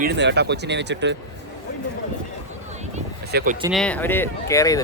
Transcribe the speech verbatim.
വീഴുന്നു കേട്ടോ കൊച്ചിനെ വെച്ചിട്ട്. പക്ഷെ കൊച്ചിനെ അവര് കെയർ ചെയ്ത്